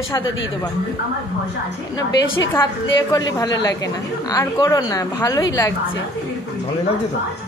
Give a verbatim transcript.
সাদা দিয়ে দেবো না, বেশি খাপ দিয়ে করলে ভালো লাগে না। আর করো না, ভালোই লাগছে। ভালো লাগছে তো।